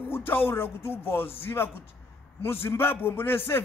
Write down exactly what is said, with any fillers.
kutaurira kuti ubva uziva kuti muZimbabwe mune